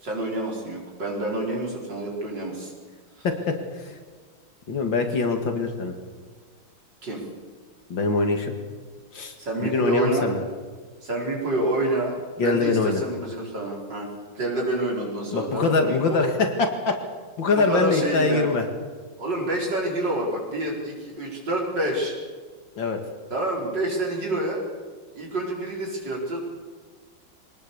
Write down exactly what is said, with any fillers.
Sen oynayamazsın yok. Ben ben oynayamıyorsam sen hayatta oynayamazsın. Bilmiyorum, belki yanıltabilir seni. Kim? Benim oynayışım. Sen bir gün oynayamazsın. Sen Mipo'yu oyna. Gel de beni oyna. Ha. Gel de beni oyna ondan sonra. Bak bu kadar, bu kadar. bu kadar benimle şey iddiaya girme. Oğlum beş tane hero var bak. bir, iki, üç, dört, beş. Evet. Tamam mı? beş tane hero'ya ilk önce biriyle skill atacaksın.